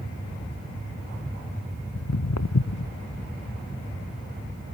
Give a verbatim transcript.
(no speech)